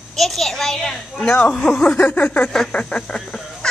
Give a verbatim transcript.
You can't lie down. No.